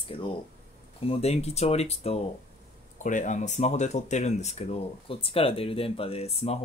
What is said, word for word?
ですけど、この電気調理器と、これあのスマホで撮ってるんですけど、こっちから出る電波でスマホ